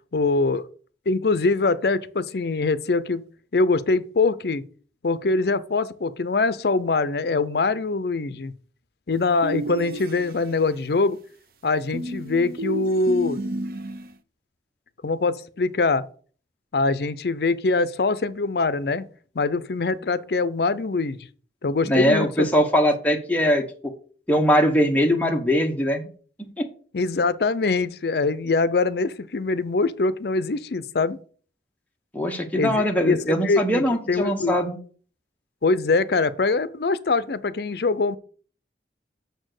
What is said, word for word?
O, inclusive, até, tipo assim, receio que eu gostei, por quê? Porque eles reforçam, porque não é só o Mario, né? É o Mario e o Luigi. E, na, e quando a gente vê, vai no negócio de jogo, a gente vê que o. Como eu posso explicar? A gente vê que é só sempre o Mario, né? Mas o filme retrata que é o Mario e o Luigi. Então eu gostei Né? O muito sobre. pessoal fala até que é, tipo, tem o Mario vermelho e o Mario verde, né? Exatamente. É, e agora nesse filme ele mostrou que não existe isso, sabe? Poxa, que da hora, Existe, velho. Eu não sempre sabia tem, não que tem tinha um Luigi. lançado. Pois é, cara. Pra, é nostálgico, né? Pra quem jogou